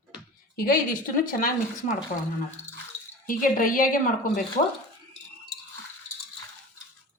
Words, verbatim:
ಈಗ ಇದಿಷ್ಟನ್ನು ಚೆನ್ನಾಗಿ ಮಿಕ್ಸ್ ಮಾಡ್ಕೊಳ್ಳೋಣ ನಾವು. ಹೀಗೆ ಡ್ರೈಯಾಗೆ ಮಾಡ್ಕೊಬೇಕು.